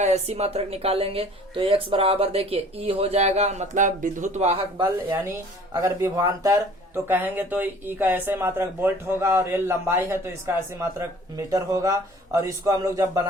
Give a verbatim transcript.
ऐसी मात्रक निकालेंगे तो एक्स बराबर देखिए ई हो जाएगा, मतलब विद्युत वाहक बल, यानी अगर विभवांतर तो कहेंगे तो ई का ऐसे मात्रक वोल्ट होगा और एल लंबाई है तो इसका ऐसे मात्रक मीटर होगा। और इसको हम लोग जब बना